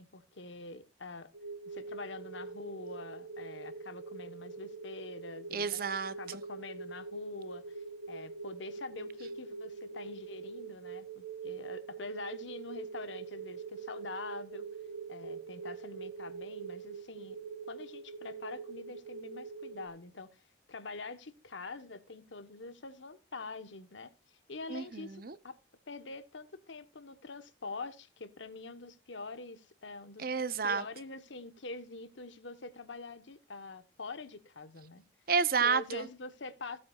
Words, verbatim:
porque ah, você trabalhando na rua, é, acaba comendo mais besteiras, né? Já Exato. acaba comendo na rua, é, poder saber o que que você está ingerindo, né? Porque a- apesar de ir no restaurante, às vezes que é saudável, é, tentar se alimentar bem, mas assim, quando a gente prepara a comida, a gente tem bem mais cuidado. Então, trabalhar de casa tem todas essas vantagens, né? E além disso, Uhum. a- perder tanto tempo no transporte, que para mim é um dos piores, é um dos Exato. piores assim quesitos de você trabalhar de, ah, fora de casa, né? Que às Exato. vezes você passa